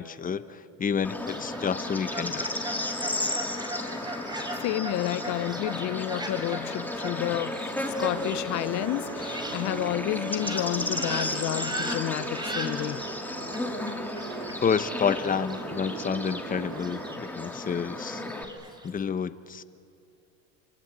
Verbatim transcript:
Culture, even if it's just a weekend trip. Same here, I currently dreaming of a road trip through the Scottish Highlands. I have always been drawn to that rugged, dramatic scenery. Oh, Scotland, that sounds incredible. The castles, the loots.